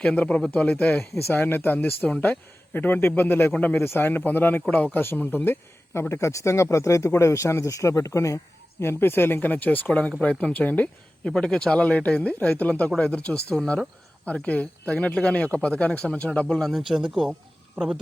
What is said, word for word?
కేంద్ర ప్రభుత్వాలు అయితే ఈ సాయాన్ని అయితే అందిస్తూ ఉంటాయి. ఎటువంటి ఇబ్బంది లేకుండా మీరు ఈ సాయాన్ని పొందడానికి కూడా అవకాశం ఉంటుంది. కాబట్టి ఖచ్చితంగా ప్రతి రైతు కూడా ఈ విషయాన్ని దృష్టిలో పెట్టుకుని ఎన్పిసిఐ లింక్ అనేది చేసుకోవడానికి ప్రయత్నం చేయండి. ఇప్పటికే చాలా లేట్ అయింది, రైతులంతా కూడా ఎదురు చూస్తూ ఉన్నారు. వారికి తగినట్లుగానే ఈ యొక్క పథకానికి సంబంధించిన డబ్బులను అందించేందుకు ప్రభుత్వం